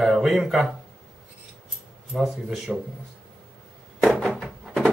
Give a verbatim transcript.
Выемка. Раз и защелкнулась.